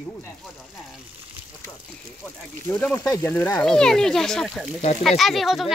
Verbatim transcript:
Jó, de most egyelőre áll. Milyen ügyesek. Hát ezért hozom.